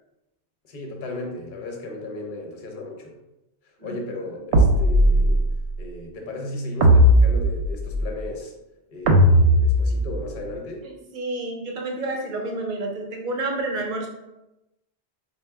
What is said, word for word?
Sí, totalmente. La verdad es que a mí también me entusiasma mucho. Oye, pero este, eh, ¿te parece si seguimos platicando de, de estos planes eh, despuesito o más adelante? Sí, yo también te iba a decir lo mismo, imagínate, tengo un hambre, no almuerzo.